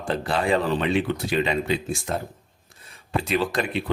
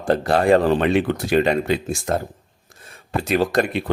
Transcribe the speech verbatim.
గాయాలను మళ్లీ గుర్తు చేయడానికి ప్రయత్నిస్తారు. ప్రతి ఒక్కరికి